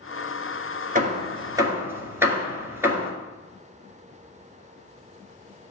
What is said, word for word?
(no speech)